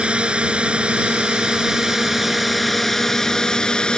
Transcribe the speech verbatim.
(no speech)